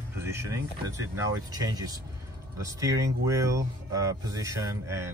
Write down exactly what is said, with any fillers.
positioning. That's it. Now it changes the steering wheel uh, position and